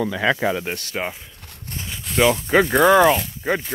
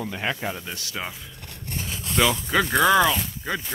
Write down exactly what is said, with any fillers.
the heck out of this stuff. So good girl, good girl.